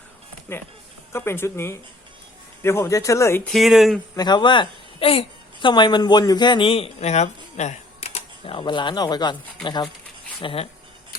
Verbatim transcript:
เนี่ยก็เป็นชุดนี้เดี๋ยวผมจะเฉลยอีกทีนึงนะครับว่าเอ๊ะทำไมมันวนอยู่แค่นี้นะครับนะเอาบาลานซ์ออกไปก่อนนะครับนะฮะ